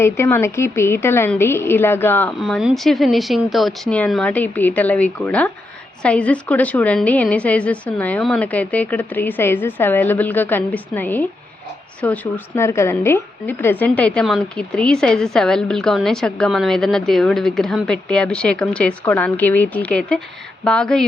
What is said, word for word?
అయితే మనకి పీటలండి ఇలాగా మంచి ఫినిషింగ్తో వచ్చినాయి అన్నమాట ఈ పీటలవి కూడా. సైజెస్ కూడా చూడండి ఎన్ని సైజెస్ ఉన్నాయో, మనకైతే ఇక్కడ త్రీ సైజెస్ అవైలబుల్గా కనిపిస్తున్నాయి. సో చూస్తున్నారు కదండి. ప్రెసెంట్ అయితే మనకి త్రీ సైజెస్ అవైలబుల్గా ఉన్నాయి. చక్కగా మనం ఏదైనా దేవుడి విగ్రహం పెట్టి అభిషేకం చేసుకోవడానికి వీటికి అయితే బాగా